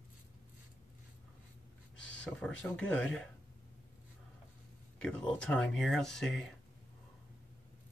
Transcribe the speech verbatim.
So far so good. Give it a little time here, let's see.